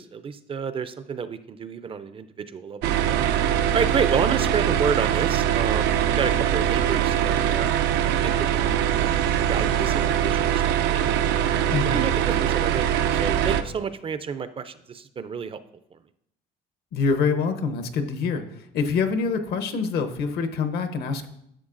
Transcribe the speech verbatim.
At least, uh, there's something that we can do even on an individual level. Alright, great. Well, I'm gonna spread the word on this. Um, we've got a couple of neighbors that, uh, think that they, uh, value this information or something, and it can make a difference in our neighborhood. So thank you so much for answering my questions. This has been really helpful for me. You're very welcome. That's good to hear. If you have any other questions, though, feel free to come back and ask